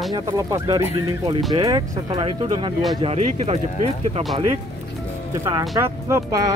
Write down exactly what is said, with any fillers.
Hanya terlepas dari dinding polybag. Setelah itu dengan dua jari kita jepit, kita balik, kita angkat, lepas.